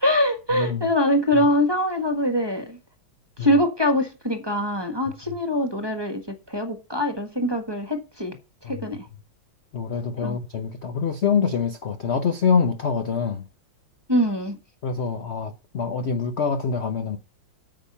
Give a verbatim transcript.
네. 그래서 나는 그런 상황에서도 이제 음. 즐겁게 하고 싶으니까 '아 취미로 노래를 이제 배워볼까?' 이런 생각을 했지 음. 최근에. 노래도 배우는 어. 거 재밌겠다. 그리고 수영도 재밌을 것 같아. 나도 수영 못하거든. 음. 그래서 아 막 어디 물가 같은 데 가면은